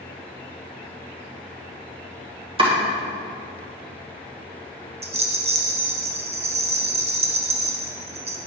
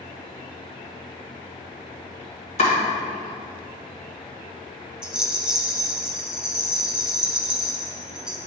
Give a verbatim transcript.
(no speech)